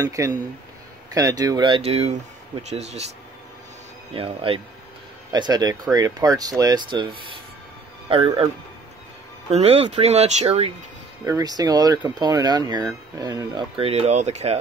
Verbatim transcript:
can kind of do what I do, which is just, you know, I I just had to create a parts list of, I, I removed pretty much every every single other component on here and upgraded all the cabs.